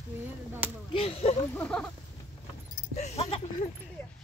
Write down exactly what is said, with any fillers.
Ini udah